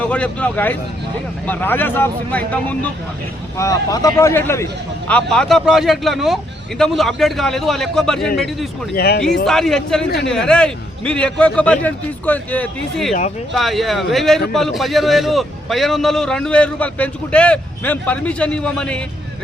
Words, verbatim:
ఒకటి చెప్తున్నావు గాయస్, మా రాజాసాబ్ సినిమా ఇంతకుముందు పాత ప్రాజెక్టులవి, ఆ పాత ప్రాజెక్టులను ఇంతకుముందు అప్డేట్ కాలేదు, వాళ్ళు ఎక్కువ బడ్జెట్ పెట్టి తీసుకోండి. ఈసారి హెచ్చరించండి, అరే మీరు ఎక్కువ ఎక్కువ బడ్జెట్ తీసుకో తీసి వెయ్యి వెయ్యి రూపాయలు పదిహేను వేలు పదిహేను వందలు రెండు వేల రూపాయలు పెంచుకుంటే మేము పర్మిషన్ ఇవ్వమని